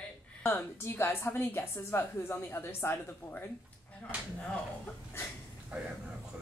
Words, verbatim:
Um, do you guys have any guesses about who's on the other side of the board? I don't know. I have no clue.